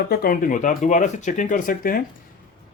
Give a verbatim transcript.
आपका काउंटिंग होता है। आप दोबारा से चेकिंग कर सकते हैं